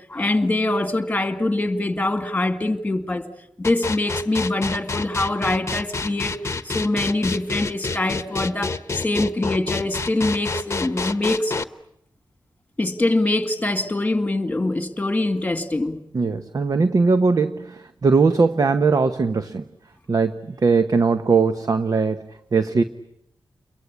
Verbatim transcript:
and they also try to live without hurting pupils. This makes me wonderful how writers create so many different styles for the same creature. Still makes makes still makes the story min- story interesting. Yes, and when you think about it, the rules of vampire are also interesting. Like they cannot go out sunlight, they sleep